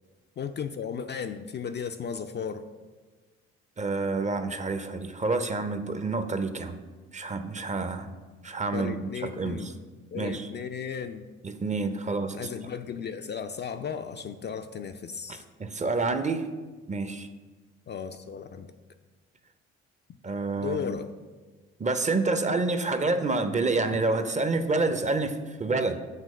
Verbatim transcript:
ممكن في عمان في مدينة اسمها ظفار. آه لا مش عارفها دي. خلاص يا عم، الب- النقطة ليك يا عم. مش ه... مش ه... مش فرق هعمل مش اتنين. هتقمص. فرق ماشي. اتنين. اتنين خلاص، عايزك بقى اسأل. تجيب لي أسئلة صعبة عشان تعرف تنافس. السؤال عندي. ماشي. اه السؤال عندك. آه دورك. بس انت اسألني في حاجات ما بلا، يعني لو هتسألني في بلد اسألني في في بلد.